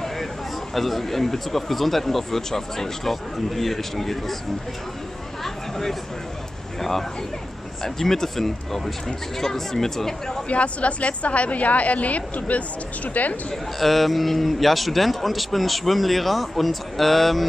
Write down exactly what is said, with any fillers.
Also in Bezug auf Gesundheit und auf Wirtschaft. So. Ich glaube, in die Richtung geht es. Ja, die Mitte finden, glaube ich. Ich glaube, das ist die Mitte. Wie hast du das letzte halbe Jahr erlebt? Du bist Student? Ähm, ja, Student und ich bin Schwimmlehrer und ähm,